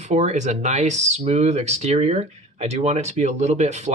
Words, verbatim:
for is a nice, smooth exterior. I do want it to be a little bit flat.